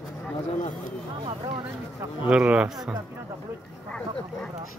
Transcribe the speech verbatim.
غير احسن.